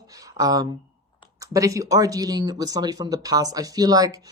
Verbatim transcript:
Um, but if you are dealing with somebody from the past, I feel like